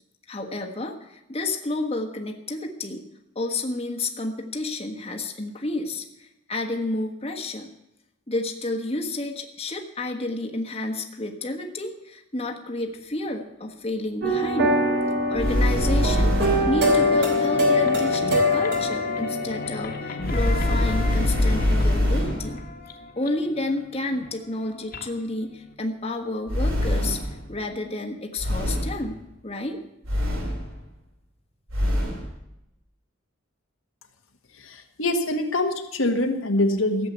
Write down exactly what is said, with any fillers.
However, this global connectivity also means competition has increased, adding more pressure. Digital usage should ideally enhance creativity, not create fear of failing behind. Organizations need to build healthier digital culture instead of glorifying constant availability. Only then can technology truly empower workers rather than exhaust them, right? Yes, when it comes to children and digital